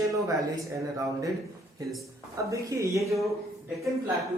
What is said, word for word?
Chain of valleys and rounded hills. अब देखिए ये जो डेक्कन प्लेटू